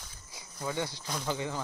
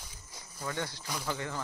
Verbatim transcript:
बढ़िया सिस्टम था।